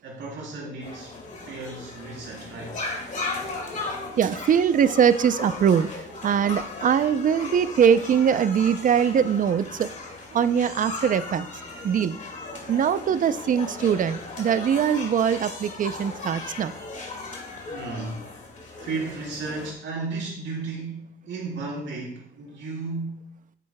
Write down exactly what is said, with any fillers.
A professor needs field research, right? Yeah, field research is approved, and I will be taking a detailed notes on your After Effects deal. Now to the Sync student, the real world application starts now. Hmm. Field research and dish duty in one week. You